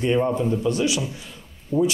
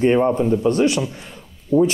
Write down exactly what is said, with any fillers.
gave up in the position, which